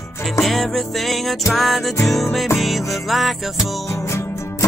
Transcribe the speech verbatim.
And everything I tried to do made me look like a fool.